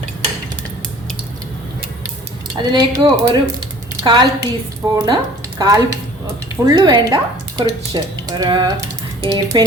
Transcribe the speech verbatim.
അതിലേക്ക് ഒരു കാൽ ടീസ്പൂണ് കാൽ ഫുള്ള് വേണ്ട കുറച്ച് ഒരു